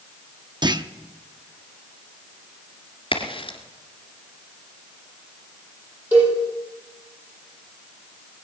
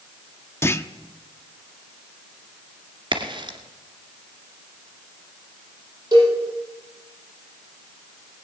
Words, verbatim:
(no speech)